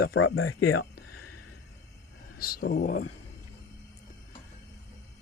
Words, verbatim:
stuff right back out. So uh,